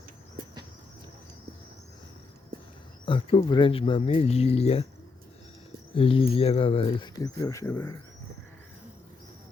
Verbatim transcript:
A tu wręcz mamy lilię, lilię wawelskie, proszę bardzo.